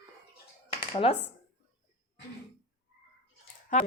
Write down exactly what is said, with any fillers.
خلاص.